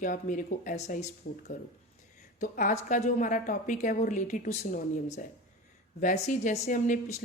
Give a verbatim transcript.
कि आप मेरे को ऐसा ही सपोर्ट करो। तो आज का जो हमारा टॉपिक है वो रिलेटेड टू सिनोनिम्स है। वैसे जैसे हमने पिछले